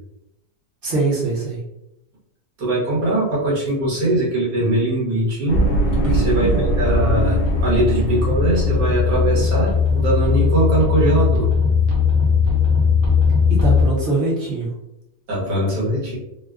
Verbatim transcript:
Sei, sei, sei. Tu vai comprar o pacotinho com seis, aquele vermelhinho bonitinho. Você vai pegar palito de picolé, você vai atravessar o danoninho e colocar no congelador. E tá pronto o sorvetinho. Tá pronto o sorvetinho.